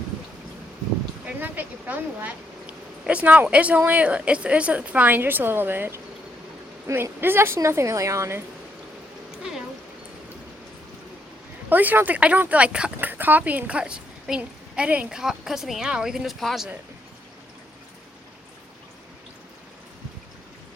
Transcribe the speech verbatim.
Better not get your phone wet. It's not. It's only. It's it's fine, just a little bit. I mean, there's actually nothing really on it. I know. At least I don't think I don't have to like cut, copy and cut. I mean, edit and cut, cut something out. You can just pause it.